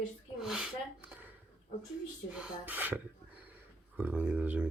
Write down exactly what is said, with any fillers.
Wiesz, w kim jeszcze? Oczywiście, że tak. Kurwa, nie dobrze mi